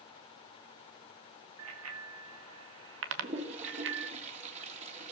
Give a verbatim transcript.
(no speech)